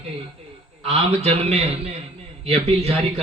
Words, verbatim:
आम जन में ये अपील जारी कर